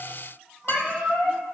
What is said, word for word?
(no speech)